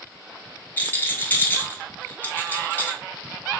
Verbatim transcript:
(no speech)